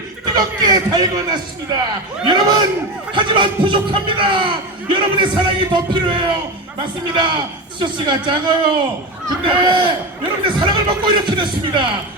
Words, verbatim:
뜨겁게 달궈놨습니다. 여러분, 하지만 부족합니다. 여러분의 사랑이 더 필요해요. 맞습니다. 수저씨가 작아요. 근데 여러분의 사랑을 받고 이렇게 됐습니다.